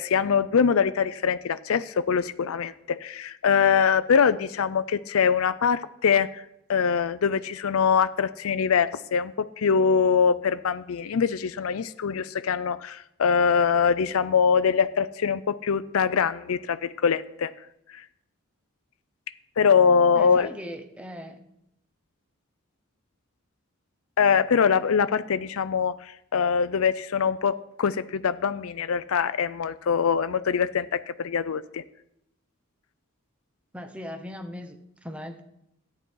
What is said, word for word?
Si hanno due modalità differenti di accesso, quello sicuramente, eh, però diciamo che c'è una parte eh, dove ci sono attrazioni diverse, un po' più per bambini, invece ci sono gli studios che hanno eh, diciamo delle attrazioni un po' più da grandi, tra virgolette. Però... Eh, sai che... Eh... Eh, però la, la parte diciamo eh, dove ci sono un po' cose più da bambini in realtà è molto, è molto divertente anche per gli adulti. Ma sì, alla fine a me fondamentalmente